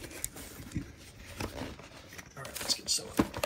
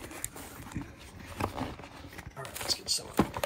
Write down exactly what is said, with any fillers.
All right, let's get this over here.